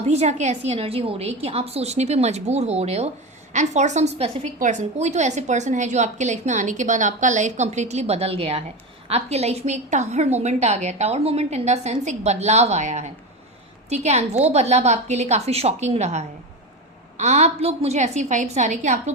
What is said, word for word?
अभी जाके ऐसी एनर्जी हो रही है कि आप सोचने पे मजबूर हो रहे हो, and for some specific person, कोई तो ऐसे पर्सन है जो आपके लाइफ में आने के बाद आपका लाइफ कंप्लीटली बदल गया है। आपके लाइफ में एक टावर मोमेंट आ गया, tower moment in the sense एक बदलाव आया है, ठीक है, एंड वो बदलाव आपके लिए काफ़ी शॉकिंग रहा है। आप लोग, मुझे ऐसी वाइब्स आ रही कि आप लोग